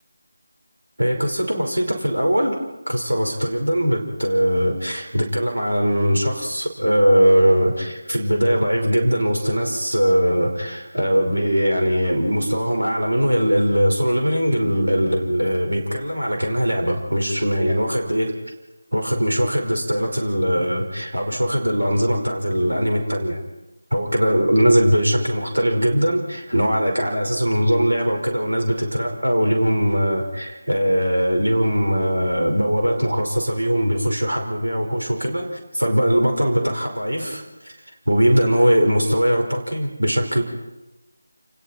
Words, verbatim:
هي قصته بسيطة في الأول، قصة بسيطة جدا، بت... بتتكلم عن شخص آه، في البداية ضعيف جدا وسط ناس آه، آه، بي- يعني مستواهم أعلى منه. السولو ليفلنج بيتكلم على كأنها لعبة، مش يعني واخد إيه، واخد مش واخد ستايلات ال- أو مش واخد الأنظمة بتاعت الأنمي التانية. هو كده نازل بشكل مختلف جدا، ان هو على على اساس انه نظام لعبه وكده، والناس بتترقى وليهم آه، آه، ليهم آه، بوابات مخصصة بيهم بيخشوا يحاربوا بيها وحوش وكده. فالبطل بتاعها ضعيف، وبيبدأ إن هو مستواه يرتقي بشكل